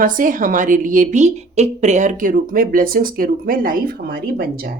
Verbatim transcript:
से हमारे लिए भी एक प्रेयर के रूप में, ब्लेसिंग्स के रूप में लाइफ हमारी बन जाए।